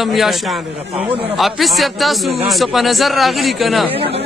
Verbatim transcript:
یا اپس تاسو سپ نظر راغلی کنه